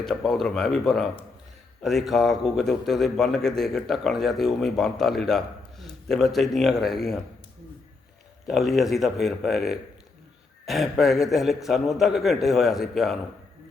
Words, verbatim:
ਟੱਪਾ ਉੱਧਰ ਮੈਂ ਵੀ ਭਰਾਂ। ਅਸੀਂ ਖਾ ਖੂ ਕੇ ਅਤੇ ਉੱਤੇ ਉਹਦੇ ਬੰਨ੍ਹ ਕੇ ਦੇ ਕੇ ਢੱਕਣ ਜਿਹਾ ਅਤੇ ਉਵੇਂ ਹੀ ਬੰਨ੍ਹਤਾ ਲੀੜਾ ਅਤੇ ਵਿੱਚ ਇੰਨੀਆਂ ਕੁ ਰਹਿ ਗਈਆਂ। ਚੱਲ ਜੀ ਅਸੀਂ ਤਾਂ ਫੇਰ ਪੈ ਗਏ ਪੈ ਗਏ ਅਤੇ ਹਲੇ ਸਾਨੂੰ ਅੱਧਾ ਕੁ ਘੰਟੇ ਹੋਇਆ ਸੀ ਪਿਆ ਨੂੰ।